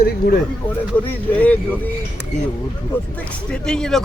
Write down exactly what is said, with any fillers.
ঘুরে মনে করি যে যদি প্রত্যেক স্টেটেই